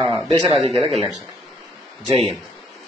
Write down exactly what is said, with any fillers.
దేశ రాజకీయాలకు వెళ్ళండి సార్. జై హింద్.